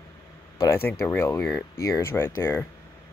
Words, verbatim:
But I think the real ear, ear is right there.